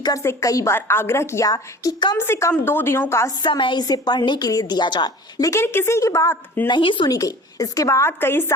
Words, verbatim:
Speaker से कई बार आग्रह किया कि कम से कम दो दिनों का समय इसे पढ़ने के लिए दिया जाए, लेकिन किसी की बात नहीं सुनी गई। इसके बाद कई